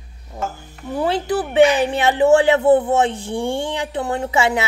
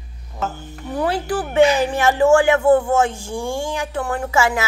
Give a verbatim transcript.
Muito bem, minha Lola, vovozinha, tomando canal.